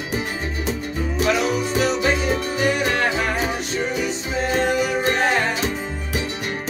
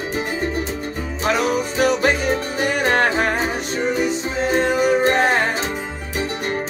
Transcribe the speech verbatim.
I don't smell bacon and I surely smell a rat.